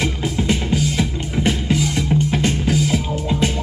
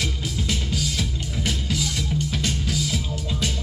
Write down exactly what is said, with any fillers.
(no speech)